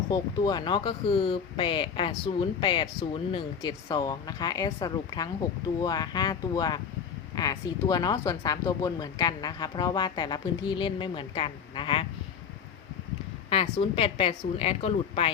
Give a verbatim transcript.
หกตัวเนาะก็คือแปดอ่ะศูนย์แปดศูนย์หนึ่งเจ็ดสองนะคะแอดสรุปทั้งหกตัวห้าตัวอ่าสี่ตัวเนาะส่วนสามตัวบนเหมือนกันนะคะเพราะว่าแต่ละพื้นที่เล่นไม่เหมือนกันนะคะอ่าศูนย์แปดแปดศูนย์แอดก็หลุดไป